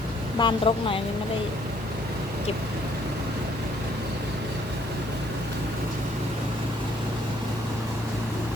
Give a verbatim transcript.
บ้านรกหน่อยเลยไม่ได้เก็บ